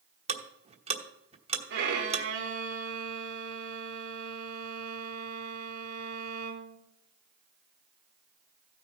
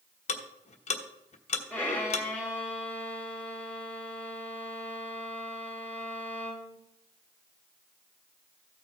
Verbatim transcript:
(no speech)